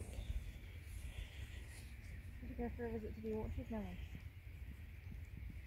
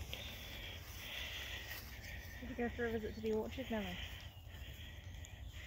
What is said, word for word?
Did you go for a visit to the orchard, Nellie?